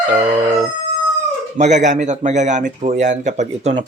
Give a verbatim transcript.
So, magagamit at magagamit po yan kapag ito na